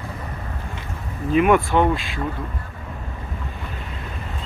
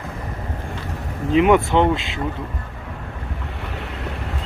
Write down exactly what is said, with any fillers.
你莫操我修的。